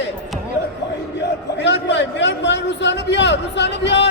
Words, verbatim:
بیاد پایین بیاد پایین روزانه بیاد روزانه بیاد